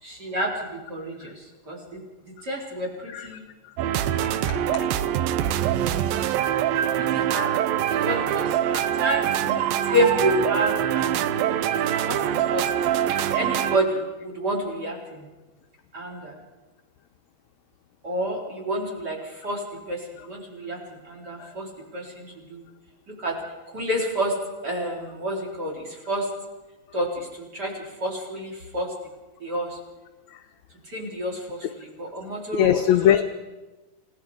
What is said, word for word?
She had to be courageous because the, the tests were pretty, pretty hard. It was time to save the world. Anybody would want to react in anger, or you want to like force the person, you want to react in anger, force the person to do. Look at Kunle's first, um, what's it called? His first thought is to try to forcefully force the, the horse, to tame the horse forcefully. But Omotoro Yes, to was just, bend.